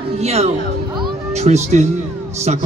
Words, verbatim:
Yo. Tristan Sucker.